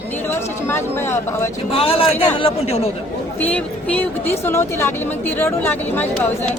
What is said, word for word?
दीड वर्षाची माझी भावाची बाळाला लपून ठेवलं होतं. ती ती दिसून नव्हती लागली, मग ती रडू लागली माझी भाऊजाई.